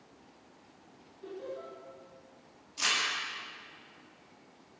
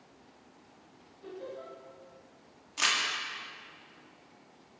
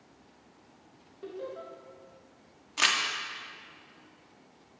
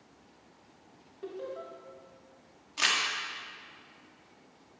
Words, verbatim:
(no speech)